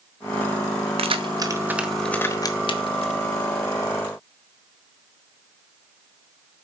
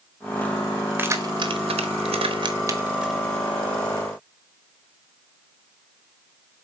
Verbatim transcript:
(no speech)